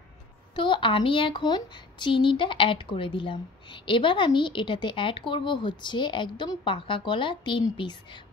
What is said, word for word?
তো আমি এখন চিনিটা অ্যাড করে দিলাম। এবার আমি এটাতে অ্যাড করব হচ্ছে একদম পাকা কলা তিন পিস।